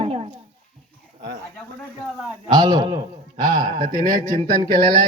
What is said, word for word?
आलो हा तर तिने चिंतन केलेलं आहे.